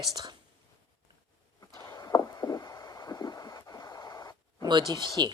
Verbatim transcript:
Modifier.